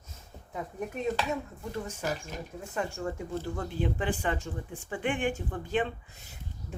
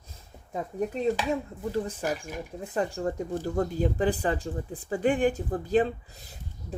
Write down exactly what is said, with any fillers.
Так, який об'єм буду висаджувати? Висаджувати буду в об'єм, пересаджувати з Пе дев'ять в об'єм